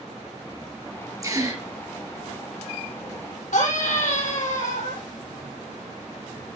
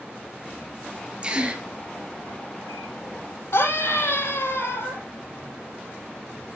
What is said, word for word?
(no speech)